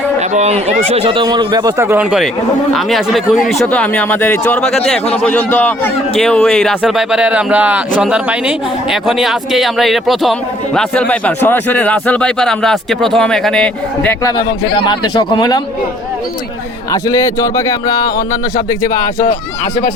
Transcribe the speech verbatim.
এবং অবশ্যই সতর্কমূলক ব্যবস্থা গ্রহণ করে। আমি আসলে খুবই বিস্মিত, আমি আমাদের এই চরবাগাতে এখনো পর্যন্ত কেউ এই রাসেল ভাইপারের আমরা সন্ধান পাইনি। এখনই আজকেই আমরা এটা প্রথম রাসেল ভাইপার, সরাসরি রাসেল ভাইপার আমরা আজকে প্রথম এখানে দেখলাম এবং সেটা মারতে সক্ষম হলাম। আসলে চরবাগে আমরা অন্যান্য সাপ দেখছি বা আশেপাশে